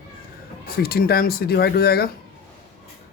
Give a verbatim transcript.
sixteen times से divide हो जाएगा